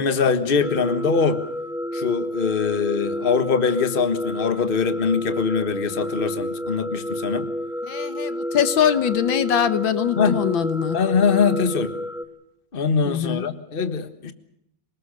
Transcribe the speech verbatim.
Mesela C planımda o. Şu e, Avrupa belgesi almıştım. Ben Avrupa'da öğretmenlik yapabilme belgesi, hatırlarsan anlatmıştım sana. He he, bu TESOL müydü? Neydi abi? Ben unuttum ha, onun adını. Ha ha ha TESOL. Ondan sonra e,